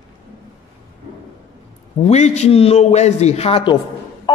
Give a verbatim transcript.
which knoweth the heart of